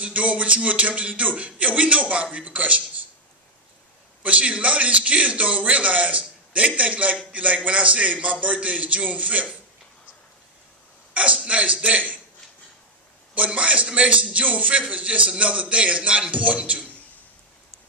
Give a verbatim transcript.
doing what you attempted to do. Yeah, we know about repercussions. But see, a lot of these kids don't realize, they think like, like when I say my birthday is June fifth. That's a nice day. But in my estimation, June fifth is just another day. It's not important to me.